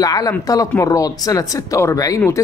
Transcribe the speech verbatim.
العالم ثلاث مرات سنة ستة وأربعين و